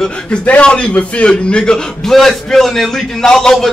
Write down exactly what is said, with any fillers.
Cause they don't even feel you, nigga. Blood spilling and leaking all over.